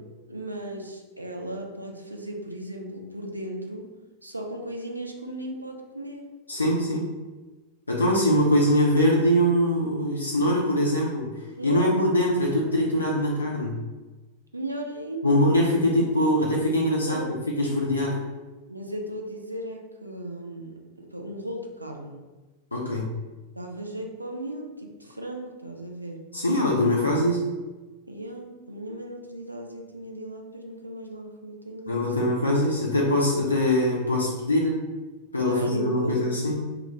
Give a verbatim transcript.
Mas ela pode fazer, por exemplo, por dentro, só com coisinhas que o menino pode comer. Sim, sim. Então assim, uma coisinha verde e um e cenoura, por exemplo, e não é por dentro, é tudo triturado na carne. Melhor O ainda. hambúrguer fica tipo até fica engraçado Não, porque fica esverdeado. mas eu estou a dizer é que, hum, pá, um rolo de carne Ok. dava jeito para o miúdo, tipo de frango, estás a ver? Sim, ela também faz isso. Yeah. A minha mãe no outro dia estava a dizer que tinha de ir lá, depois nunca mais lá fui. Tenho que lá Ela ir. também faz isso, até posso até posso pedir para ela fazer uma coisa assim.